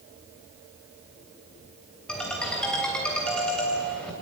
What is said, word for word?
(no speech)